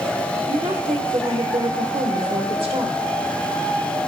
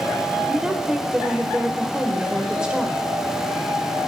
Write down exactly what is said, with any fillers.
You don't think that I'm going to come home without a child?